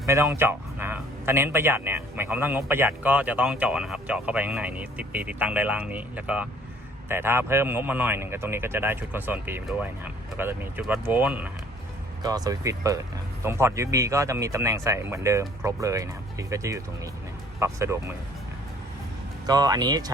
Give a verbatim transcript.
ไม่ต้องเจาะนะฮะถ้าเน้นประหยัดเนี่ยหมายความว่างบประหยัดก็จะต้องเจาะนะครับเจาะเข้าไปข้างในนี้ติดปีติดตั้งได้ล่างนี้แล้วก็แต่ถ้าเพิ่มงบมาหน่อยหนึ่งก็ตรงนี้ก็จะได้ชุดคอนโซลปีมด้วยนะครับแล้วก็จะมีจุดวัดโวลต์นะฮะก็สวิตช์ปิดเปิดนะตรงพอร์ต ยู เอส บี ก็จะมีตำแหน่งใส่เหมือนเดิมครบเลยนะครับปีก็จะอยู่ตรงนี้นะปรับสะดวกมือก็อันนี้